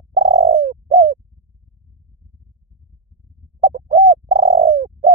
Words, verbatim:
(no speech)